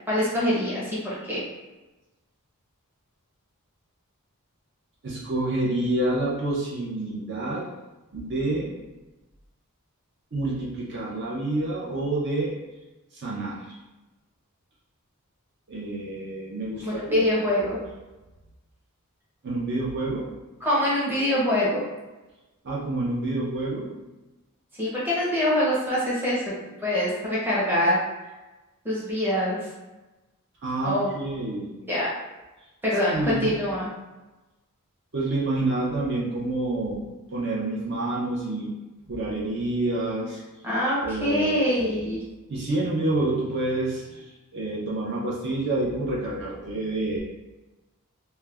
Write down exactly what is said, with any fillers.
¿Cuál escogerías y por qué? Escogería la posibilidad de multiplicar la vida o de sanar. Eh, me Como en un gustaría videojuego. en un videojuego. Como en un videojuego. Ah, como en un videojuego. Sí, porque en los videojuegos tú haces eso. Puedes recargar tus vidas. Ah, ok. Oh, ya. Perdón, Sí, continúa. pues me imaginaba también como poner mis manos y curar heridas. Ah, ok. O... Y sí, en un videojuego tú puedes eh, tomar una pastilla y pum, recargarte de,